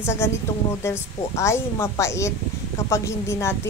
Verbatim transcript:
Sa ganitong noodles po ay mapait kapag hindi natin